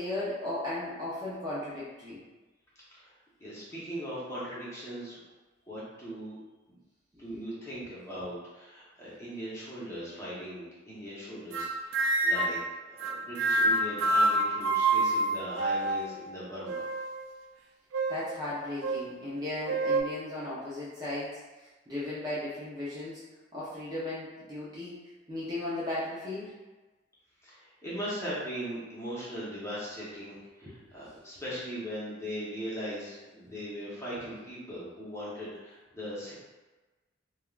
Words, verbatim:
layered o- and often contradictory. Yes, speaking of contradictions, what do do you think about uh, Indian soldiers fighting Indian soldiers, like uh, British Indian Army troops facing the I N As in the Burma? That's heartbreaking. India Indians on opposite sides, driven by different visions of freedom and duty, meeting on the battlefield. It must have been emotional, devastating, uh, especially when they realized they were fighting people who wanted the